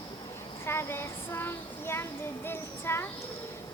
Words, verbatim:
Traversant vient de delta